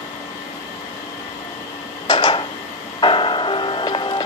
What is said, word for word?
(no speech)